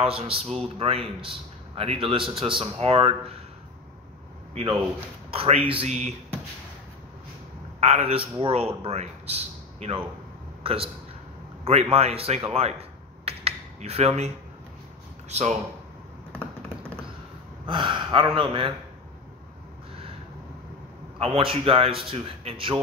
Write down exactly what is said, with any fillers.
thousand smooth brains. I need to listen to some hard, you know, crazy, out of this world brains, you know, because great minds think alike. You feel me? So, I don't know, man. I want you guys to enjoy